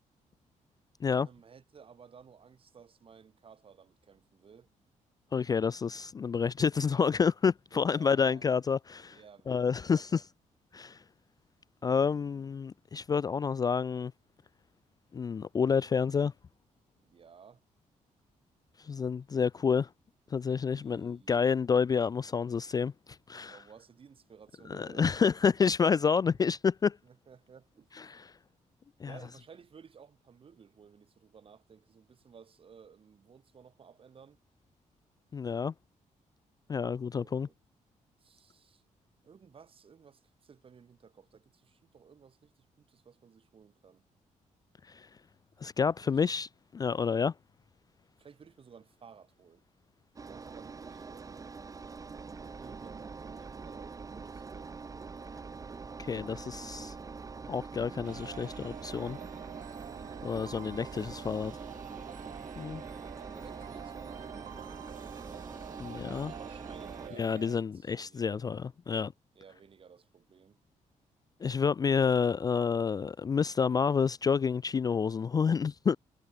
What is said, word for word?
Ja, Ähm, hätte aber da nur Angst, dass mein Kater damit kämpfen will. okay, das ist eine berechtigte Sorge. Vor allem bei deinem Ja, Kater. ja, Äh, wirklich. ähm, ich würde auch noch sagen, ein O L E D-Fernseher Ja. sind sehr cool. Tatsächlich mit einem Wie, geilen Dolby Atmos Soundsystem. aber wo hast du die Inspiration geholt? Äh, Ich weiß auch nicht. Ja, Ja, also das. wahrscheinlich würde ich auch ein paar Möbel holen, wenn ich so drüber nachdenke. So ein bisschen was äh, im Wohnzimmer nochmal abändern. Ja, ja, guter Punkt. Und irgendwas, irgendwas kitzelt bei mir im Hinterkopf. Da gibt es bestimmt noch irgendwas richtig Gutes, was man sich holen kann. Es gab für Ich, mich, ja, oder ja? vielleicht würde ich mir sogar ein Fahrrad holen. So einfach damit ich irgendwann mal laufen muss. Okay, das ist auch gar keine so schlechte Option. Oder so ein elektrisches Fahrrad. Hm, So ein elektrisches Fahrrad. Die ja. sind aber schweineteuer. Ja, die sind echt Deswegen sehr teuer. Ja. eher weniger das Problem. Ich würde mir äh, Mister Marvis Jogging Chino Hosen holen.